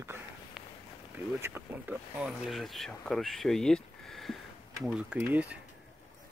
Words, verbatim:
Пилочка, вон там, вон лежит все. Короче, все есть. Музыка есть.